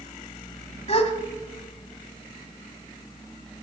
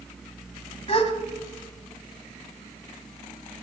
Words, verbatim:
(no speech)